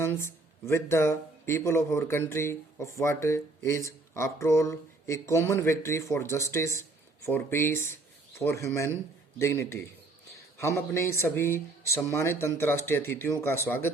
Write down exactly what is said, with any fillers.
with the people of our country of what is after all a common victory for justice, for peace, for human dignity. हम अपने सभी सम्मानित अंतर्राष्ट्रीय अतिथियों का स्वागत